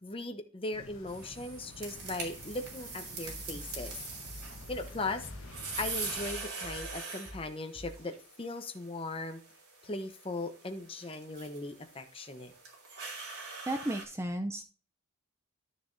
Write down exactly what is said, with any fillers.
read their emotions just by looking at their faces. You know, plus, I enjoy the kind of companionship that feels warm, playful, and genuinely affectionate. That makes sense.